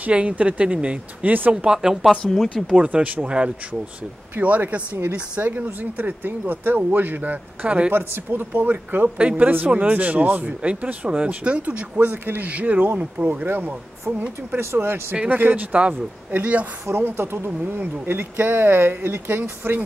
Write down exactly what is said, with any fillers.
que é entretenimento. E esse é um, é um passo muito importante no reality show, Ciro. Pior é que assim, ele segue nos entretendo até hoje, né? Cara, ele é... participou do Power Couple. É impressionante em dois mil e dezenove. Isso. É impressionante. O tanto de coisa que ele gerou no programa foi muito impressionante. Assim, é inacreditável. Ele afronta todo mundo, ele quer, ele quer enfrentar